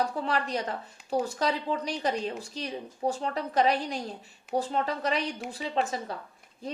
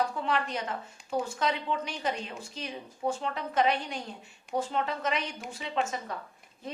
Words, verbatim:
को मार दिया था, तो उसका रिपोर्ट नहीं करी है, उसकी पोस्टमार्टम करा ही नहीं है, पोस्टमार्टम करा ये दूसरे पर्सन का।